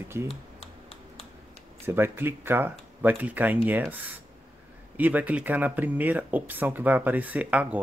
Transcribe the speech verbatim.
aqui, você vai clicar, vai clicar em Yes e vai clicar na primeira opção que vai aparecer agora.